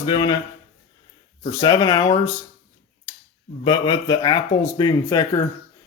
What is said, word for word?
doing it for seven hours, but with the apples being thicker,